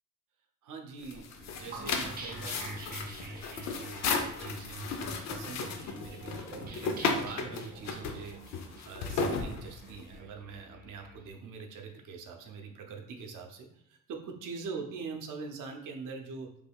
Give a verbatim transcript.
हाँ जी, जैसे मैं कई बार कोशिश करता हूँ कि मैं अपने बचपन से जो चीज़ें पसंद थी मेरे घर पे, बाद में वो चीज़ें मुझे अ, सही नहीं जचती हैं। अगर मैं अपने आप को देखूँ मेरे चरित्र के हिसाब से, मेरी प्रकृति के हिसाब से, तो कुछ चीज़ें होती हैं हम सब इंसान के अंदर जो